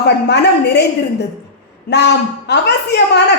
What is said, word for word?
அவன் மனம் நிறைந்திருந்தது. நாம் அவசியமான